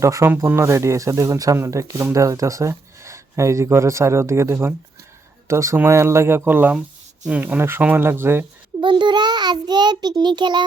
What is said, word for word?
এটা সম্পূর্ণ রেডি হয়েছে। দেখুন সামনেটা কিরম দেওয়া হইতেছে, এই যে ঘরের চারিদিকে দেখুন। তো সময় আর লাগিয়া করলাম, অনেক সময় লাগছে বন্ধুরা। আজকে পিকনিক খেলা